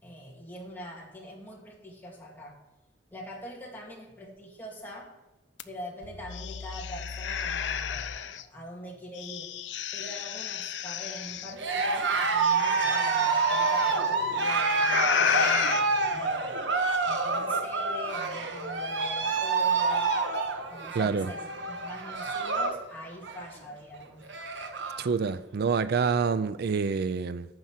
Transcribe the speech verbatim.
eh, y es, una, tiene, es muy prestigiosa acá. La católica también es prestigiosa, pero depende también de cada persona como a dónde quiere ir. Pero hay algunas carreras en particular claro. Ahí falla, digamos. Chuta, no, acá... Eh...